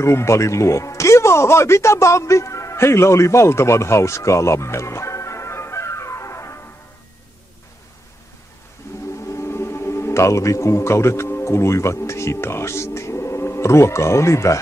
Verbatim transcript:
Rumpalin luo. Kiva vai mitä, Bambi? Heillä oli valtavan hauskaa lammella. Talvikuukaudet kuluivat hitaasti. Ruokaa oli vähän.